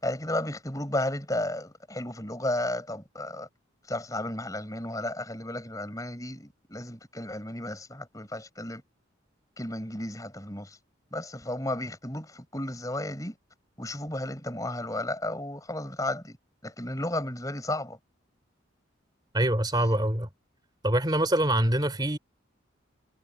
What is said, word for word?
بعد كده بقى بيختبروك بقى هل انت حلو في اللغة، طب آه، بتعرف تتعامل مع الألمان ولا لأ. خلي بالك إن الألماني دي لازم تتكلم ألماني بس، حتى ما ينفعش تتكلم كلمة إنجليزي حتى في النص. بس فهم بيختبروك في كل الزوايا دي ويشوفوا بقى هل انت مؤهل ولا لأ، وخلاص بتعدي. لكن اللغة بالنسبة لي صعبة. ايوه صعبة قوي. طب احنا مثلا عندنا في